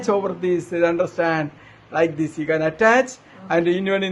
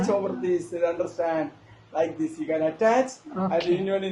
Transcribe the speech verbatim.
over this, understand? Like this, you can attach uh-huh. and in